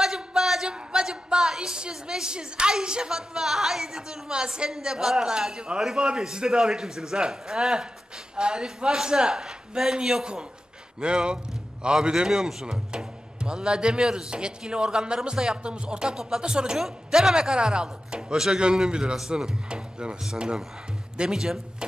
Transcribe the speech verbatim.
Cıbba cıbba cıbba, iş yüz beş yüz, Ayşe Fatma haydi durma, sen de patla. Ha, Arif abi, siz de davetli misiniz ha? Ha, Arif varsa ben yokum. Ne o? Abi demiyor musun artık? Vallahi demiyoruz. Yetkili organlarımızla yaptığımız ortak toplantı sonucu dememe kararı aldık. Paşa gönlün bilir aslanım. Demez, sen deme. Demeyeceğim.